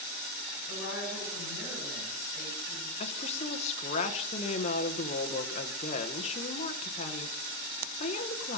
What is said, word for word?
As Priscilla scratched the name out of the roll book again, she remarked to Patty, "I am glad